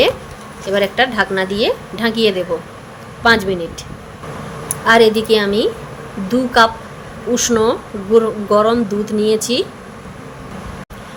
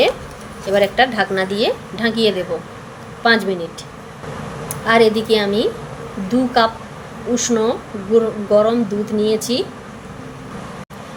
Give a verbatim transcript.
এবার একটা ঢাকনা দিয়ে ঢাকিয়ে দেব পাঁচ মিনিট। আর এদিকে আমি দু কাপ উষ্ণ গরম দুধ নিয়েছি।